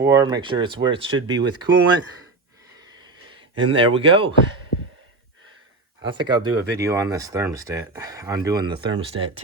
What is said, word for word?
four, make sure it's where it should be with coolant. And there we go. I think I'll do a video on this thermostat, on doing the thermostat